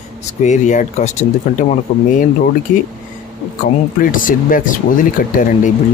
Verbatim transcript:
Square yard cost, ఎందుకంటే మనకు main రోడ్కి కంప్లీట్ సెట్ బ్యాక్స్ వదిలి కట్టారండి ఈ బిల్డింగ్.